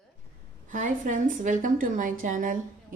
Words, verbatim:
Hi friends, welcome to my channel.